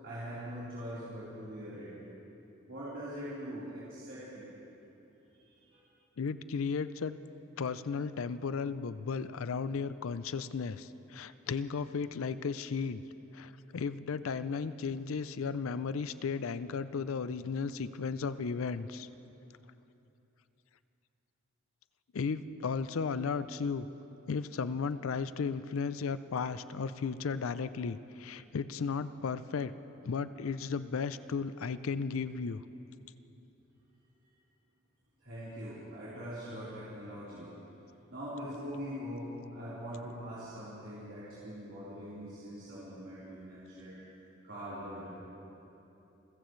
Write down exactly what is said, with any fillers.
I have no choice but to wear it. What does it do exactly? It creates a personal temporal bubble around your consciousness. Think of it like a shield. If the timeline changes, your memory stayed anchored to the original sequence of events. It also alerts you if someone tries to influence your past or future directly. It's not perfect, but it's the best tool I can give you. Thank you. I trust your technology. Now, before we go, I want to ask something that's been bothering me since the moment you mentioned Carl Burton.